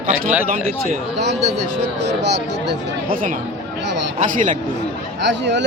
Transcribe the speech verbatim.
customer দাম দিচ্ছে দাম দিচ্ছে সত্তর বাহাত্তর দিচ্ছে হচ্ছে না আশি লাগবে আশি হলে